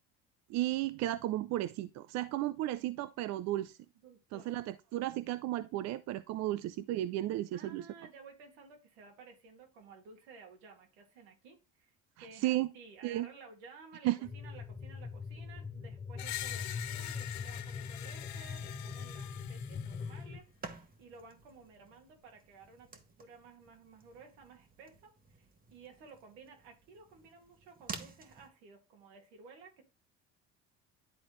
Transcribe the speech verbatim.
y queda como un purecito. O sea, es como un purecito, pero dulce. Dulce. Entonces la textura sí queda como al puré, pero es como dulcecito y es bien delicioso el dulce de Ah, papa. ya voy pensando que se va pareciendo como al dulce de auyama que hacen aquí, que es Sí, así, sí, agarran la auyama, la cocinan, la cocinan, la cocinan, después eso lo licúan, después le van poniendo leche, le ponen las especies normales y lo van como mermando para que agarre una textura más, más, más gruesa, más espesa. Y eso lo combinan, aquí lo combinan mucho con dulces ácidos, como de ciruela, que